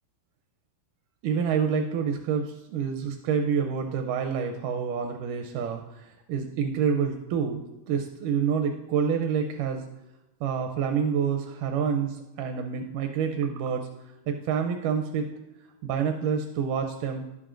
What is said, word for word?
Even I would like to discuss describe you about the wildlife. How Andhra Pradesh uh, is incredible too. This you know the Kolleri Lake has uh, flamingos, herons, and uh, mi- migratory birds. Like family comes with binoculars to watch them.